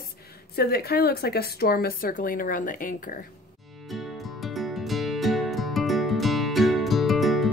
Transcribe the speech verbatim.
so that it kind of looks like a storm is circling around the anchor.